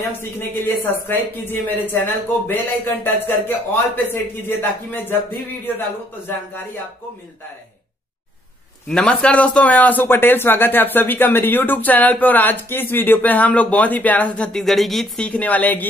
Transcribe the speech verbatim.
हम सीखने के लिए सब्सक्राइब कीजिए मेरे चैनल को, बेल आइकन टच करके ऑल पे सेट कीजिए ताकि मैं जब भी वीडियो डालूं तो जानकारी आपको मिलता रहे। नमस्कार दोस्तों, मैं अशोक पटेल, स्वागत है आप सभी का मेरे यूट्यूब चैनल पे। और आज की इस वीडियो पे हम लोग बहुत ही प्यारा सा छत्तीसगढ़ी गीत सीखने वाले हैं।